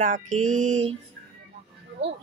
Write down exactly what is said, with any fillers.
Laki.